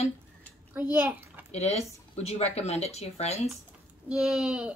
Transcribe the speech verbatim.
Yeah. It is? Would you recommend it to your friends? Yeah.